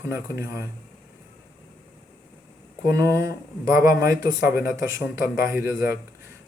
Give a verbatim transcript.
খুনাখুনি হয়। কোনো বাবা মাই তো চাবে না তার সন্তান বাহিরে যাক,